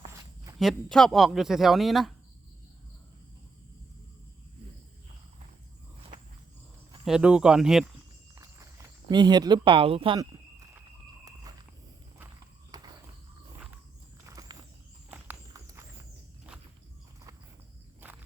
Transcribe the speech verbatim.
เห็ดชอบออกอยู่แถวๆนี้นะเดี๋ยวดูก่อนเห็ดมีเห็ดหรือเปล่าทุกท่าน